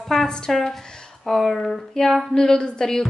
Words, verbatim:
pasta or yeah, noodles that you